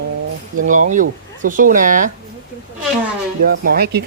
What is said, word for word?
ยังร้องอยู่สู้ๆนะเดี๋ยวหมอให้กิ๊ก